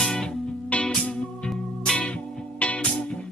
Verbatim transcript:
(no speech)